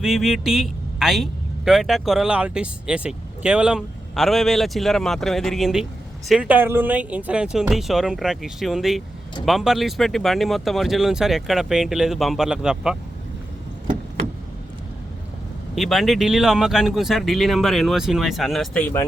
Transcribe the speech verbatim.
వివిటిఐ Toyota corolla Altis SI కేవలం అరవై వేల చిల్లర మాత్రమే తిరిగింది. సిల్ టైర్లు ఉన్నాయి, ఇన్సూరెన్స్ ఉంది, షోరూమ్ ట్రాక్ హిస్టరీ ఉంది. బంపర్ లీడ్స్ పెట్టి బండి మొత్తం ఒరిజినల్ ఉంది సార్, ఎక్కడ పెయింట్ లేదు బంపర్లకు తప్ప. ఈ బండి ఢిల్లీలో అమ్మకానికి ఉంది sir. Delhi number NOC invoice అన్నీ వస్తాయి ఈ బండి.